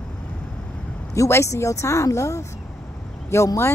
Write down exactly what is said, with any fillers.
You wasting your time, love. Your money.